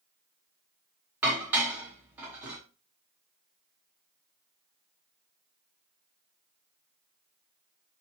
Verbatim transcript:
(no speech)